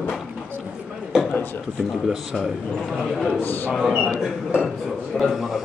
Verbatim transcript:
撮ってみてください。